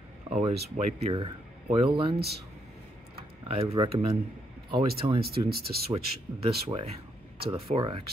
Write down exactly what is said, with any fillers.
always wipe your oil lens. I would recommend always telling students to switch this way to the four X.